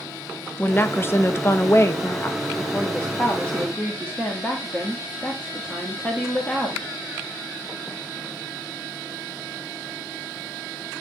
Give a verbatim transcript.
When that person had gone away from California's palace, he agreed to stand back then. That's the time Teddy lit out.